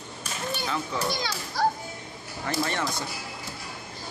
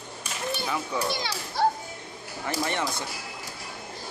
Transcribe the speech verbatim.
なんか、あ、今いいな、ます。